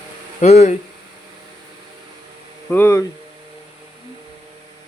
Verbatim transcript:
Hey. Hey.